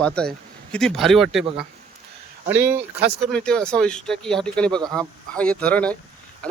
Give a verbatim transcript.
पाहताय किती भारी वाटते बघा. आणि खास करून इथे असं वैशिष्ट्य आहे की या ठिकाणी बघा हा हा हे धरण आहे